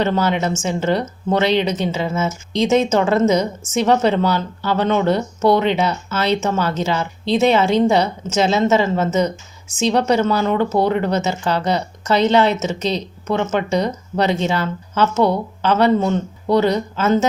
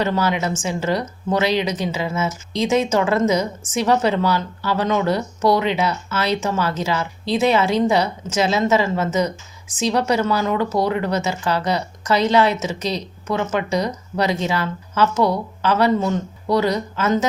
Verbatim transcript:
பெருமானிடம் சென்று முறையிடுகின்றனர். இதைத் தொடர்ந்து சிவபெருமான் அவனோடு போரிட ஆயத்தமாகிறார். இதை அறிந்த ஜலந்தரன் வந்து சிவபெருமானோடு போரிடுவதற்காக கைலாயத்திற்கே புறப்பட்டு வருகிறான். அப்போ அவன் முன் ஒரு அந்த